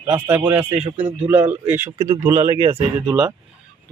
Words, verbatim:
রাস্তায় পড়ে আছে, এইসব কিন্তু ধুলা, এইসব কিন্তু ধুলা লেগে আছে, এই যে ধুলা